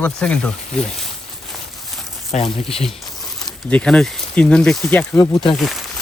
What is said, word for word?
করছে কিন্তু জি ভাই ভাই আমরা কি সেই যেখানে তিনজন ব্যক্তিকে একসঙ্গে পুঁত রাখি